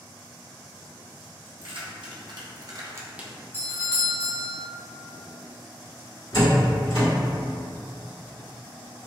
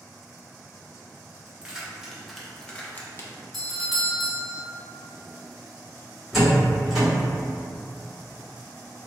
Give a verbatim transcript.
(no speech)